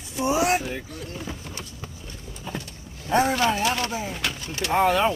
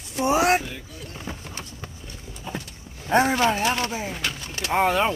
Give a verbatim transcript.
Foot. Everybody, have a bear. Oh, no.